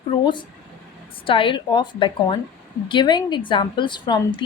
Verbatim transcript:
prose style of Bacon, giving examples from the